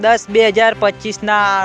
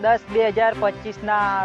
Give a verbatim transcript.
દસ બે હજાર પચીસના